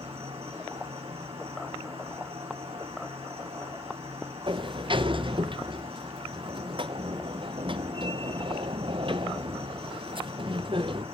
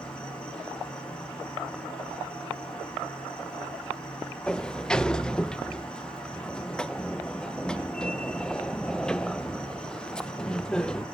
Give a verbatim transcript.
(no speech)